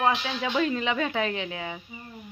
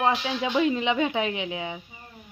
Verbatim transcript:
त्यांच्या बहिणीला भेटायला गेल्या.